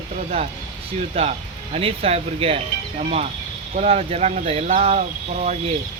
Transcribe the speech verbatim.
ಕ್ಷೇತ್ರದ ಶ್ರೀಯುತ ಹನೀಫ್ ಸಾಹೇಬರಿಗೆ ನಮ್ಮ ಕೋಲಾರ ಜನಾಂಗದ ಎಲ್ಲ ಪರವಾಗಿ